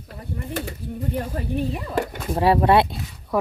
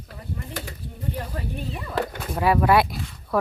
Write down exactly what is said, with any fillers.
บ่ได้บ่ได้คน